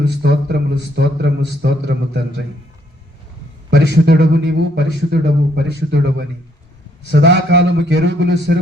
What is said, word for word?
స్తోత్రములు స్తోత్రము స్తోత్రము తండ్రి. పరిశుద్ధుడవు నీవు, పరిశుద్ధుడవు పరిశుద్ధుడవు అని సదాకాలము కెరూబులు